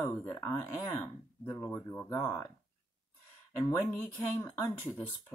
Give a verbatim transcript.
know that I am the Lord your God. And when ye came unto this